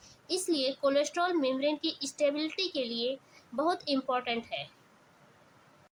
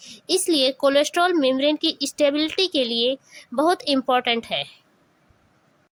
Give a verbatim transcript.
इसलिए cholesterol membrane की stability के लिए बहुत इम्पॉर्टेंट है।